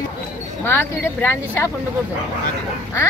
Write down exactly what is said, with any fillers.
మాకు brand shop ఉండకూడదు.